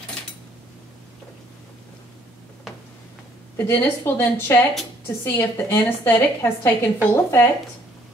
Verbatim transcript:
The dentist will then check to see if the anesthetic has taken full effect.